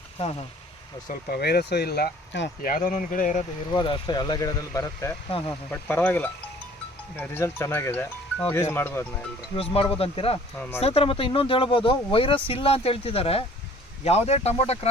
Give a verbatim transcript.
ಹಾಂ ಹಾಂ ಸ್ವಲ್ಪ ವೈರಸ್ಸು ಇಲ್ಲ, ಯಾವುದೋ ಒಂದು ಗಿಡ ಇರೋದು ಇರ್ಬೋದು ಅಷ್ಟೇ, ಎಲ್ಲ ಗಿಡದಲ್ಲಿ ಬರುತ್ತೆ. ಹಾಂ ಹಾಂ ಬಟ್ ಪರವಾಗಿಲ್ಲ, ರಿಸಲ್ಟ್ ಚೆನ್ನಾಗಿದೆ, ಯೂಸ್ ಮಾಡ್ಬೋದು ನಾ ಎಲ್ಲರೂ ಯೂಸ್ ಮಾಡ್ಬೋದು ಅಂತೀರಾ ಸ್ನೇಹಿತರೆ. ಮತ್ತು ಇನ್ನೊಂದು ಹೇಳ್ಬೋದು, ವೈರಸ್ ಇಲ್ಲ ಅಂತ ಹೇಳ್ತಿದ್ದಾರೆ. ಯಾವುದೇ ಟೊಮೊಟೊ